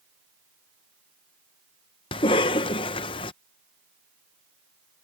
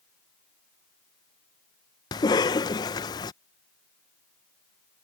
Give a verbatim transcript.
(no speech)